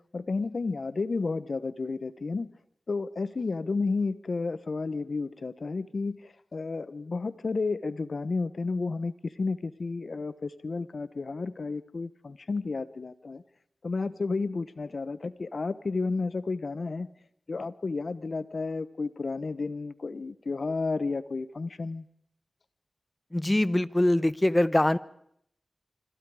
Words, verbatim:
और कहीं न कहीं यादें भी बहुत ज़्यादा जुड़ी रहती है ना, तो ऐसी यादों में ही एक अ, सवाल ये भी उठ जाता है कि अ, बहुत सारे अ, जो गाने होते हैं ना वो हमें किसी न किसी अ, फेस्टिवल का, त्योहार का या कोई फंक्शन की याद दिलाता है। तो मैं आपसे वही पूछना चाह रहा था कि आपके जीवन में ऐसा कोई गाना है, जो आपको याद दिलाता है कोई पुराने दिन, कोई त्योहार या कोई फंक्शन? जी, बिल्कुल देखिए अगर गान